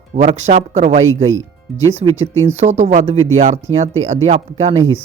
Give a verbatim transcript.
workshop ਕਰਵਾਈ ਗਈ, ਜਿਸ ਵਿੱਚ ਤਿੰਨ ਸੌ ਤੋਂ ਵੱਧ ਵਿਦਿਆਰਥੀਆਂ ਤੇ ਅਧਿਆਪਕਾਂ ਨੇ ਹਿੱਸਾ